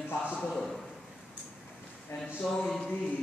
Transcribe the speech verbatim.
impossible. And so indeed,